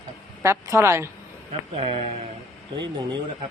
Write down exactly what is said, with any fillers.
แป๊บเท่าไหร่แป๊บเอ่อตัวนี้หนึ่งนิ้วนะครับ